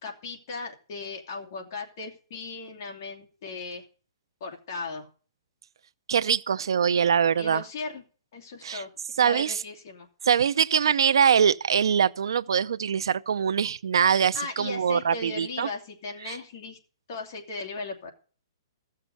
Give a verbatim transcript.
capita de aguacate finamente cortado. Qué rico se oye, la verdad. Y lo cierro. Eso es todo. ¿Sabes, ¿Sabes de qué manera el, el atún lo puedes utilizar como un snack, así ah, como y aceite rapidito? De oliva. Si tenés listo aceite de oliva, le puedes